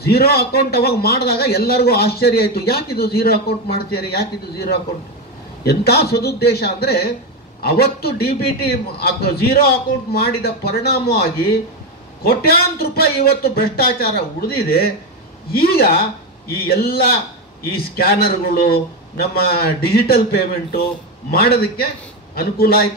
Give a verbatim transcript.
Zero account ಅವಾಗ ಮಾಡಿದಾಗ ಎಲ್ಲರಿಗೂ ಆಶ್ಚರ್ಯ ಆಯಿತು, ಯಾಕಿದು ಝೀರೋ ಅಕೌಂಟ್ ಮಾಡ್ತೀರಿ, ಯಾಕಿದು ಝೀರೋ ಅಕೌಂಟ್, ಎಂಥ ಸದುದ್ದೇಶ ಅಂದರೆ ಅವತ್ತು D B T zero account ಮಾಡಿದ ಪರಿಣಾಮವಾಗಿ ಕೋಟ್ಯಾಂತರ ರೂಪಾಯಿ ಇವತ್ತು ಭ್ರಷ್ಟಾಚಾರ ಉಳಿದಿದೆ. ಈಗ ಈ ಎಲ್ಲ ಈ ಸ್ಕ್ಯಾನರ್ಗಳು ನಮ್ಮ ಡಿಜಿಟಲ್ ಪೇಮೆಂಟು ಮಾಡೋದಕ್ಕೆ ಅನುಕೂಲ ಆಯಿತು.